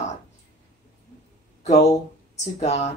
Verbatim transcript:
God. Go to God